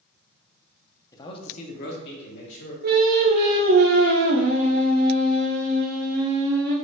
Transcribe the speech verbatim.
If I was to see the grosbeak and make sure